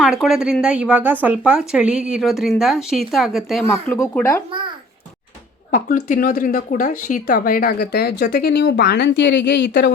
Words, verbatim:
ಮಾಡ್ಕೊಳ್ಳೋದ್ರಿಂದ ಇವಾಗ ಸ್ವಲ್ಪ ಚಳಿ ಇರೋದ್ರಿಂದ ಶೀತ ಆಗುತ್ತೆ, ಮಕ್ಳಿಗೂ ಕೂಡ ಮಕ್ಕಳು ತಿನ್ನೋದ್ರಿಂದ ಕೂಡ ಶೀತ ಅವಾಯ್ಡ್ ಆಗುತ್ತೆ. ಜೊತೆಗೆ ನೀವು ಬಾಣಂತಿಯರಿಗೆ ಈ ಥರ